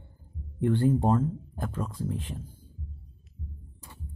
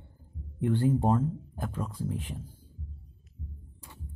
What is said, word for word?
using bond approximation.